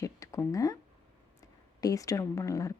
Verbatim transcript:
எடுத்துக்கோங்க. டேஸ்ட்டு ரொம்ப நல்லாயிருக்கும்.